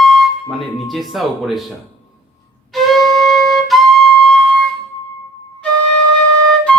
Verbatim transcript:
মানে নিচের সা উপরের সা।